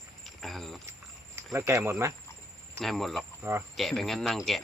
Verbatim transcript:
แล้วแกะหมดไหมไม่หมดหรอกแกะไปงั้นนั่งแกะ